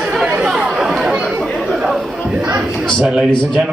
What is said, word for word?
So, ladies and gentlemen.